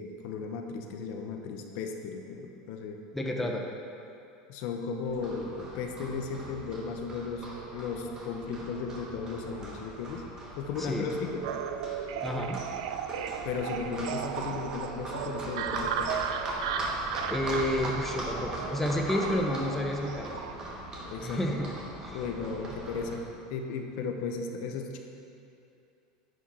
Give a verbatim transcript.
con una matriz que se llama matriz Pestel. No sé. ¿De qué trata? Son como Pestel es el control más o menos los conflictos dentro de todos los años. Es como una sí. Ajá. Pero si lo que Eh, o sea, sé que es, pero no, no sabía explicar. Exacto. Bueno, me interesa. Y, y, pero pues eso es